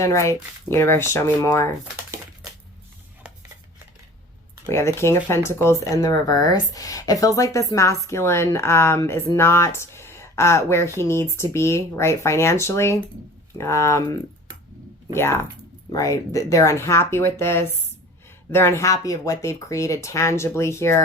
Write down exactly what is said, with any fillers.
Right. Universe, show me more. We have the King of Pentacles in the reverse. It feels like this masculine um, is not uh, where he needs to be, right? Financially. Um, yeah, right. They're unhappy with this. They're unhappy of what they've created tangibly here.